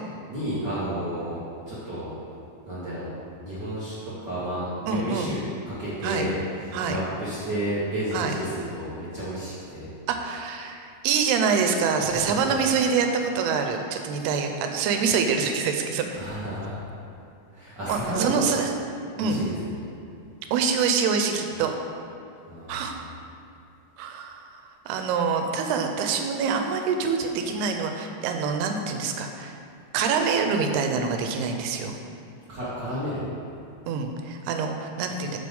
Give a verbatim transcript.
に、あの、ちょっと、なんだろう、日本酒とか、まあ、うんうん。メキシュかけはい。て、はい。ラップして、ベースはい。にしてするとめっちゃ美味しくて。あ、いいじゃないですか。それ、サバの味噌煮でやったことがある。ちょっと似たい。あ、それ味噌入れるだけですけど。あ、あ、その、それ、サバの味噌、美味しいでうん。すね。美味しい美味しい美味しい、きっと。あの、ただ私もね、あんまり上手にできないのは、あの、なんていうんですか。カラメルみたいなのができないんですよ。か、カラメル。うん。あの、なんていうんだ